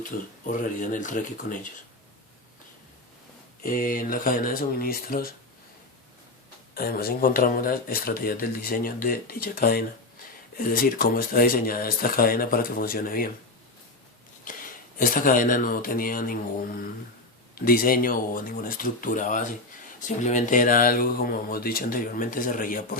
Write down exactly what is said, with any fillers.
o realizan el trueque con ellos. En la cadena de suministros, además encontramos las estrategias del diseño de dicha cadena, es decir, cómo está diseñada esta cadena para que funcione bien. Esta cadena no tenía ningún diseño o ninguna estructura base, simplemente era algo que, como hemos dicho anteriormente, se regía por